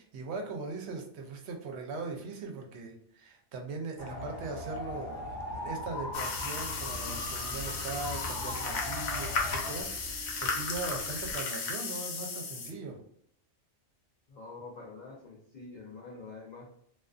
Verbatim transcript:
Igual como dices, te fuiste por el lado difícil porque también en la parte de hacerlo, esta adecuación como la gastronomía local, cambiar platillos, etcétera, pues sí lleva bastante planeación, ¿no? Es no es tan sencillo. No, para nada sencillo, hermano. Además.